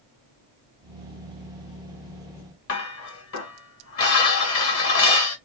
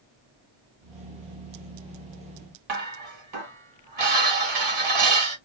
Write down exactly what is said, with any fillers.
(no speech)